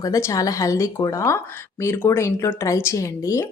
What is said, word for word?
కదా, చాలా హెల్దీ కూడా. మీరు కూడా ఇంట్లో ట్రై చేయండి.